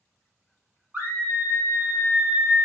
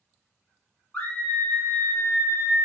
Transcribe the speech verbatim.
(no speech)